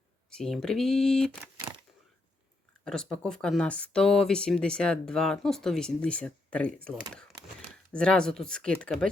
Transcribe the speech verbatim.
Всім привіт! Розпаковка на сто вісімдесят два, ну сто вісімдесят три злотих. Зразу тут скидка, бачите?